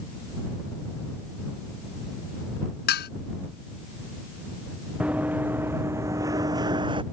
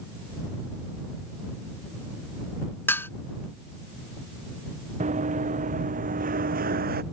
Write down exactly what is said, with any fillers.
(no speech)